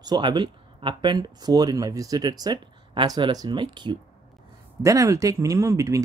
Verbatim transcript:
So I will append four in my visited set as well as in my queue. Then I will take minimum between